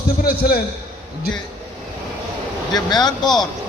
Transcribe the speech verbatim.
বুঝতে পেরেছিলেন যে যে ম্যান পাওয়ার